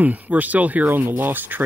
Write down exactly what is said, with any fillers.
We're still here on the Lost Trail.